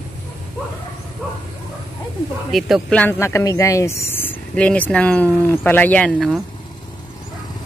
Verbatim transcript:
Dito plant na kami guys. Linis ng palayan, no?